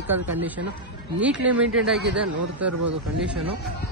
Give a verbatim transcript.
Condition neatly maintain ಆಗಿದೆ, ನೋಡ್ತಾ ಇರ್ಬೋದು ಕಂಡೀಷನ್.